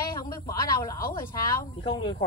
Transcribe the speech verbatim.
Không biết bỏ đâu lỗ rồi sao? Thì không